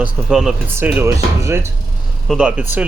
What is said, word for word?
У нас, напевно, підсилювач лежить. Ну так, да, підсилювач.